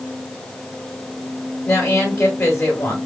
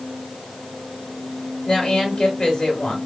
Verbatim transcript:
Now, Ann, get busy at once.